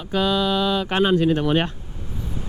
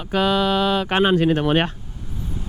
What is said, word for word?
ke kanan sini teman ya.